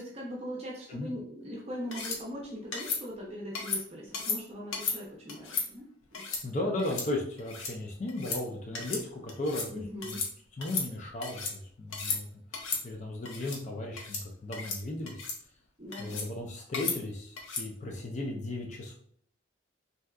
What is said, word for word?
Как бы получается, что вы легко ему могли помочь не потому, что вы там перед этим выспались, а потому что вам этот человек очень нравится, да? Да, да, да. То есть общение с ним давало вот энергетику, которая ему не мешала. Или там с другим товарищем как давно не виделись. Да. И потом встретились и просидели девять часов.